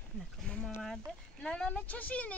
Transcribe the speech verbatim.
Nekem mama vardı. Nana ne çeşiğini